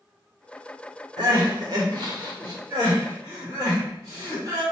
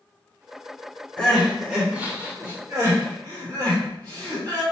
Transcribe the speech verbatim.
(no speech)